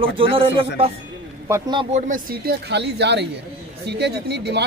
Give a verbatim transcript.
लोग zonal railway के पास Patna board में सीटें खाली जा रही है, सीटें जितनी डिमांड